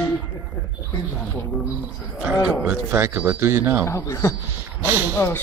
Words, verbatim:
Fijke, wat, Fijke, wat doe je nou?